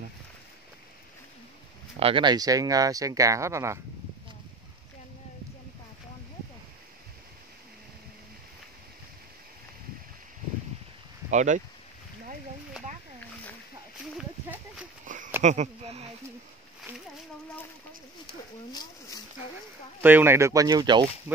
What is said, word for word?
À, cái này sen sen cà hết rồi nè. Sen sen cà con hết rồi. Ở đấy. Nói giống như bác sợ chú nó chết đấy. Vườn này thì ý là lâu lâu có những cái trụ nó xấu quá. Tiêu này được bao nhiêu trụ?